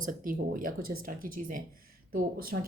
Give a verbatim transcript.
सकती हो या कुछ इस तरह की चीज़ें, तो उस तरह